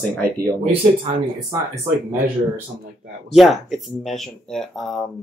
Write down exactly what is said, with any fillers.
ideal. When you say timing, it's not. It's like measure or something like that. What's yeah, that? It's measure. Uh, um,